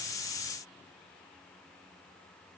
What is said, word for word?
(no speech)